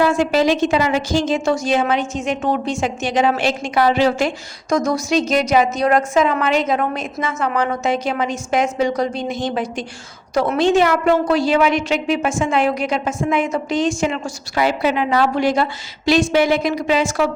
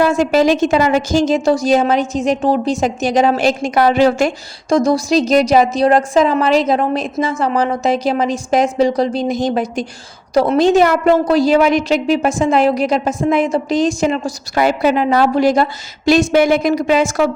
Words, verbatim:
तरह से पहले की तरह रखेंगे तो ये हमारी चीज़ें टूट भी सकती हैं। अगर हम एक निकाल रहे होते तो दूसरी गिर जाती है और अक्सर हमारे घरों में इतना सामान होता है कि हमारी स्पेस बिल्कुल भी नहीं बचती। तो उम्मीद है आप लोगों को ये वाली ट्रिक भी पसंद आई होगी। अगर पसंद आई तो प्लीज़ चैनल को सब्सक्राइब करना ना भूलिएगा। प्लीज़ बेल आइकन को प्रेस को